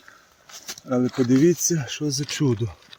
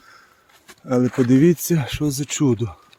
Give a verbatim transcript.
Але подивіться, що за чудо.